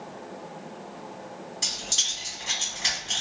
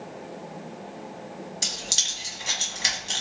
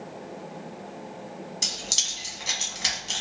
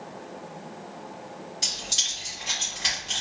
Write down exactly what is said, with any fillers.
(no speech)